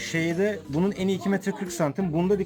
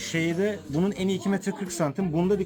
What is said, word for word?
Şeyde bunun en iyi iki metre kırk santim. Bunda